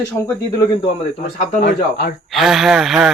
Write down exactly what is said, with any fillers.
সংকেত দিয়ে দিল কিন্তু আমাদের, তোমরা সাবধান হয়ে যাও। হ্যাঁ হ্যাঁ হ্যাঁ